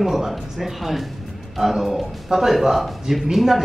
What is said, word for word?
ものがあるんですね。はい、あの例えばみんなで